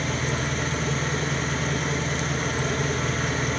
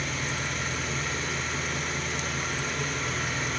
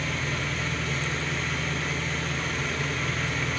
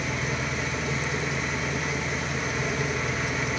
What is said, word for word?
(no speech)